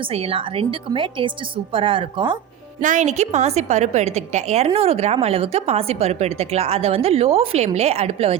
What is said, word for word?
செய்யலாம். ரெண்டுக்குமே டேஸ்ட் சூப்பரா இருக்கும். நான் இன்றைக்கி பாசி பருப்பு எடுத்துக்கிட்டேன். இரநூறு கிராம் அளவுக்கு பாசி பருப்பு எடுத்துக்கலாம். அதை வந்து லோ ஃப்ளேம்லேயே அடுப்பில் வச்சு